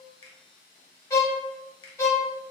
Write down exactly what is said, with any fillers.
(no speech)